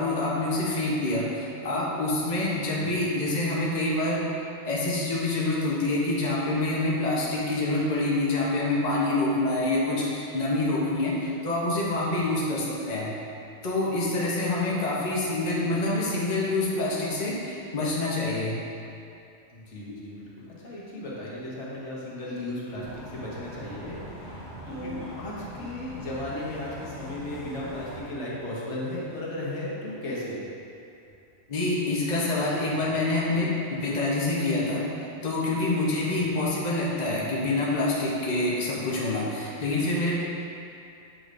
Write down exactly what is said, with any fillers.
आपने उसे फेंक दिया। आप उसमें जब भी जैसे हमें कई बार ऐसी चीज़ों की ज़रूरत होती है कि जहाँ पे भी हमें प्लास्टिक की ज़रूरत पड़ेगी, जहाँ पे हमें पानी रोकना है या कुछ नमी रोकनी है, तो आप उसे वहाँ पे यूज़ कर सकते हैं। तो इस तरह से हमें काफ़ी सिंगल मतलब हमें सिंगल यूज़ प्लास्टिक से बचना चाहिए। जी, जी, बिल्कुल। अच्छा एक चीज़ बताइए जैसे आपने कहा सिंगल यूज़ प्लास्टिक से बचना चाहिए, तो आज के ज़माने में, आज के समय में बिना प्लास्टिक की लाइफ़ पॉसिबल है और अगर है तो कैसे? जी, इसका सवाल एक बार मैंने अपने पिताजी से किया था, तो क्योंकि मुझे भी इम्पॉसिबल लगता है कि बिना प्लास्टिक के सब कुछ होना। लेकिन फिर मेरे